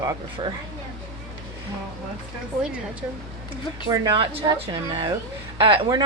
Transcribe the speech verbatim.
Photographer. Well, let's go. Can we touch him? We're not touching him, no. Uh, we're not.